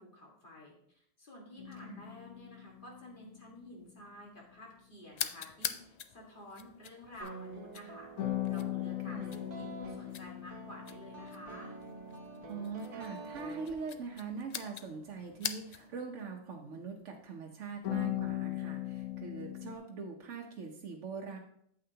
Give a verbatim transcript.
ภูเขาไฟส่วนที่ผาแต้มเนี่ยนะคะก็จะเน้นชั้นหินทรายกับภาพเขียนนะคะที่สะท้อนเรื่องราวมนุษย์นะคะลองเลือกตามสิ่งที่สนใจมากกว่าได้เลยนะคะอ๋อค่ะถ้าให้เลือกนะคะน่าจะสนใจที่เรื่องราวของมนุษย์กับธรรมชาติมากกว่าค่ะคือชอบดูภาพเขียนสีโบราณ